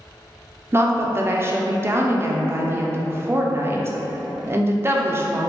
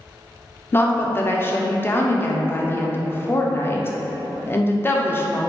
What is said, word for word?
Not but that I shall be down again by the end of a fortnight, and a devilish long